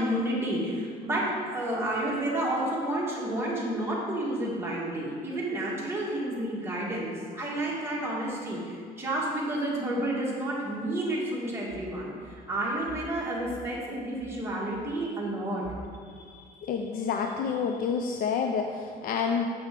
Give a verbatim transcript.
unity. But uh, Ayurveda also wants wants not to use it blindly. Even natural things need guidance. I like that honesty. Just because it's herbal does not mean it suits everyone. Ayurveda uh, respects individuality a lot. Exactly what you said. And